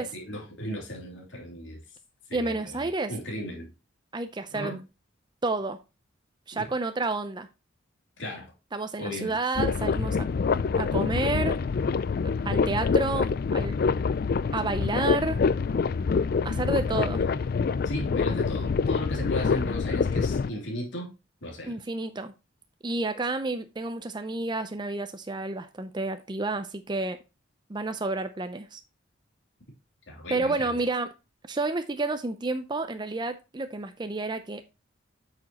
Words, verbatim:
Sí, no, no sé, nada, para mí es Y en Buenos sería un Aires crimen. hay que hacer Ajá, todo, ya con otra onda. claro, Estamos en la obviamente. ciudad, salimos a, a comer, al teatro, al- a bailar, a hacer de todo. Sí, pero es de todo. Todo lo que se puede hacer en Buenos Aires, que es infinito, lo hacemos. Infinito. Y acá mi- tengo muchas amigas y una vida social bastante activa, así que van a sobrar planes. Ya, Pero bueno, ya bueno, es. mira, yo hoy me estoy quedando sin tiempo. En realidad lo que más quería era que